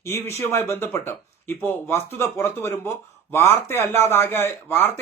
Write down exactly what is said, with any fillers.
ഈ വിഷയവുമായി ബന്ധപ്പെട്ട് ഇപ്പോ വസ്തുത പുറത്തു വരുമ്പോൾ വാർത്തയല്ലാതാകാ വാർത്ത